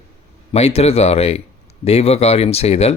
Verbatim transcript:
மைத்திரதாரை தெய்வ காரியம் செய்தல்